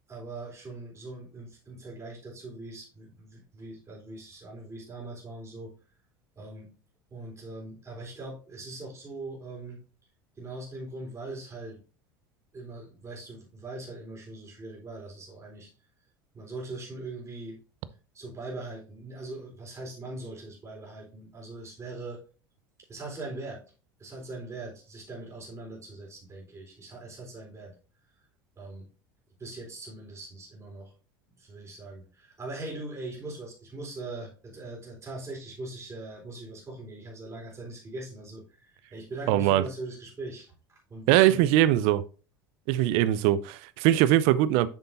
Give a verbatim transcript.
Aber schon so im, im Vergleich dazu, wie es wie, also wie es wie es damals war und so. Ähm, und ähm, aber ich glaube, es ist auch so, ähm, genau aus dem Grund, weil es halt immer, weißt du, weil es halt immer schon so schwierig war, dass es auch eigentlich, man sollte es schon irgendwie so beibehalten. Also was heißt, man sollte es beibehalten? Also es wäre, es hat seinen Wert. Es hat seinen Wert, sich damit auseinanderzusetzen, denke ich. ich es hat seinen Wert. Ähm, bis jetzt zumindest immer noch, würde ich sagen. Aber hey du, ey, ich muss was, ich muss, äh, äh, tatsächlich muss ich, äh, muss ich was kochen gehen. Ich habe seit langer Zeit nichts gegessen. Also ey, ich bedanke oh, mich Mann. für das Gespräch. Und ja, ich mich ebenso. Ich mich ebenso. Ich wünsche dir auf jeden Fall guten Appetit.